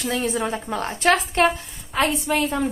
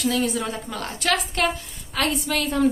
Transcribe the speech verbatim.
Není zrovna tak malá částka a nicméně tam